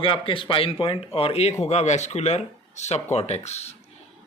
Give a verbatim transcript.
होगा आपके spine point और एक होगा वेस्कुलर सबकॉर्टेक्स।